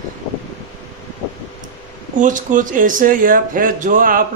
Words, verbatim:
कुछ कुछ ऐसे ऐप है जो आप